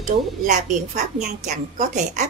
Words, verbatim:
trú là biện pháp ngăn chặn có thể áp